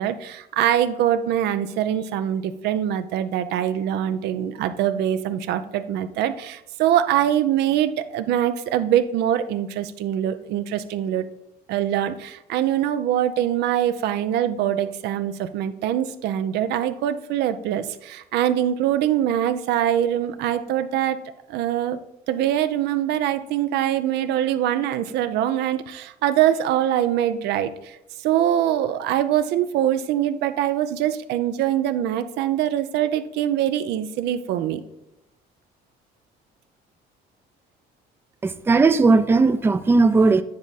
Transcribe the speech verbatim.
I got my answer in some different method that I learned in other way, some shortcut method. So I made max a bit more interesting, lo- interesting lo- uh, learn. And you know what? In my final board exams of my tenth standard, I got full A plus, and including max, I rem- I thought that. Uh, the way I remember, I think I made only one answer wrong, and others all I made right. So I wasn't forcing it, but I was just enjoying the max, and the result it came very easily for me. Yes, that is what I'm talking about.